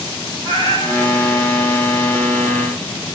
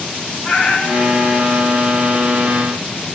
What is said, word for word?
(no speech)